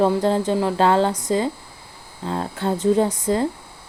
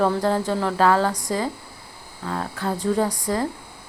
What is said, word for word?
রমজানের জন্য ডাল আছে আর খাজুর আছে।